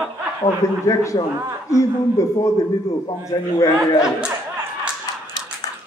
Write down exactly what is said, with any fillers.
of injection even before the needle comes anywhere near it.